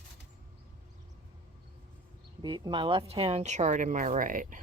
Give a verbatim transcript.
My left hand, chart in my right.